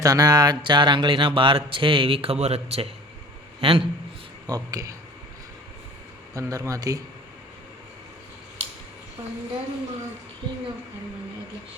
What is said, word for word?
તને આ ચાર આંગળીના બાર છે એવી ખબર જ છે હે ને? ઓકે, પંદરમાંથી પંદરમાંથી નવ કાઢવાના એટલે